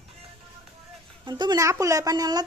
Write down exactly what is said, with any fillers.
তুমি না আপুলে পানি আনলা